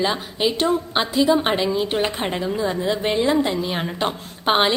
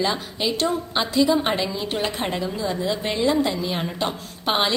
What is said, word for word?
ഏറ്റവും അധികം അടങ്ങിയിട്ടുള്ള ഘടകം എന്ന് പറയുന്നത് വെള്ളം തന്നെയാണ് കേട്ടോ. പാലിൽ